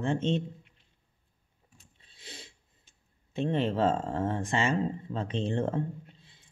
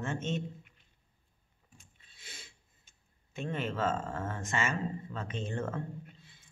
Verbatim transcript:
Rất ít. Tính người vợ sáng và kỳ lưỡng.